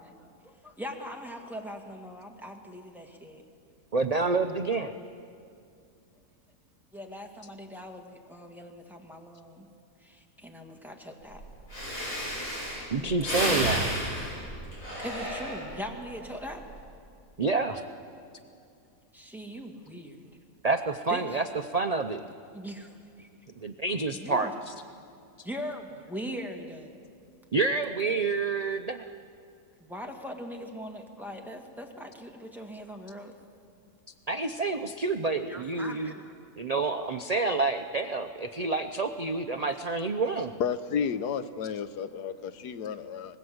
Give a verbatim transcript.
Yeah, no, I don't have Clubhouse no more. I, I deleted that shit. Well, download it again. Yeah, last time I did that, I was um, yelling at the top of my lungs, and I almost got choked out. You keep saying that. This is true. Y'all want to get choked out? Yeah. See, you weird. That's the fun. That's the fun of it. You, the dangerous part. You're weird. You're weird. Why the fuck do niggas want to, like, that's that's not cute to put your hands on girls. I ain't saying it was cute, but you, you, you know, I'm saying, like, damn, if he like choking you, that might turn you on. Bro, see, don't explain yourself to her, because she running around.